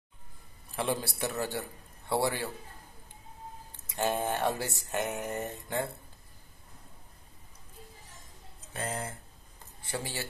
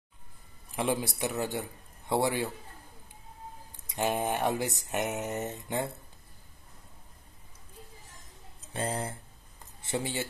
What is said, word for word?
Hello, Mister Roger. How are you? Uh, always, uh, no? Uh, show me your